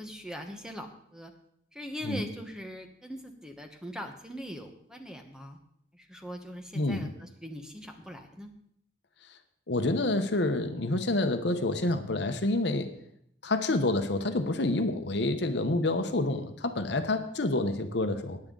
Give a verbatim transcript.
歌曲啊，这些老歌，是因为嗯。就是跟自己的成长经历有关联吗？还是说就是现在的嗯。歌曲你欣赏不来呢？我觉得是你说现在的歌曲我欣赏不来，是因为它制作的时候，它就不是以我为这个目标受众的。它本来它制作那些歌儿的时候